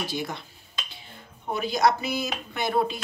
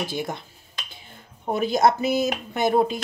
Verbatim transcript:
हो जाएगा। और ये अपनी रोटी